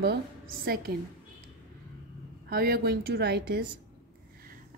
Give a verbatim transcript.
Number second, how you are going to write is